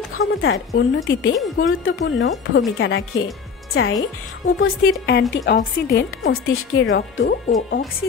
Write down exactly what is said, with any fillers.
ক্ষমতার উন্নতিতে গুরুত্বপূর্ণ ভূমিকা রাখে। চায়ে উপস্থিত অ্যান্টিঅক্সিডেন্ট মস্তিষ্কের রক্ত ও অক্সিজেন